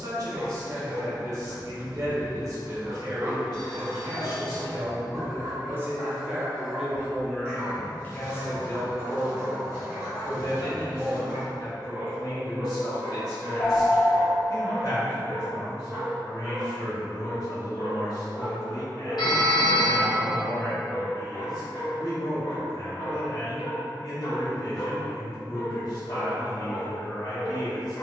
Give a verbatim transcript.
such an extent that this indebtedness myth carried that Cassius Del Mar was in fact the real owner of Casa del Corvo, or that any woman had proclaimed himself its master. Impact profiles range for the books a little more swiftly, and now more at their ease. We wrote the pamphlet and, in the revision, improved her style and gave her her ideas.